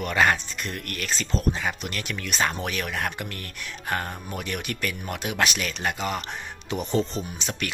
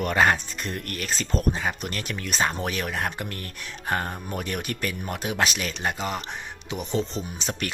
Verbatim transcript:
ตัวรหัสคือ อี เอ็กซ์ สิบหก นะครับตัวนี้จะมีอยู่สามโมเดลนะครับก็มีโมเดลที่เป็นมอเตอร์บัสเลตแล้วก็ตัวควบคุมสปีด